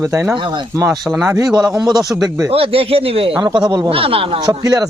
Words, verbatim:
তাই না? মাশাআল্লাহ। নাভি গলা কম্বল দর্শক দেখবে, ও দেখে নিবে, আমরা কথা বলবো না, সব ক্লিয়ার আছে।